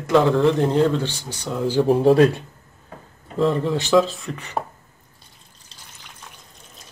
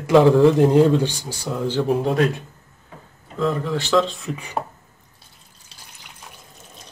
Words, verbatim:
etlerde de deneyebilirsiniz. Sadece bunda değil. Ve arkadaşlar süt.